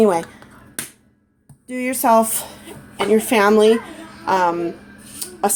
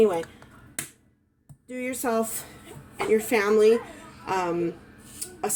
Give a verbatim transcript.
Anyway, do yourself and your family um, a